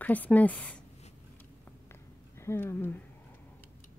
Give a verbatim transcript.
Christmas um,